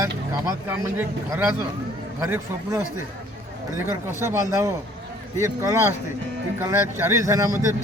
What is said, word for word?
कामात काम म्हणजे घराचं घर एक स्वप्न असते आणि ते घर कसं बांधावं ती एक कला असते. ती कला चारही जणांमध्ये